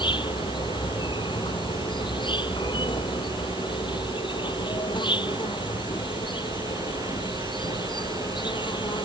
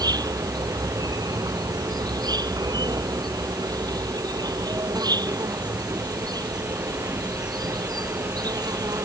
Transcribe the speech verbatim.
(no speech)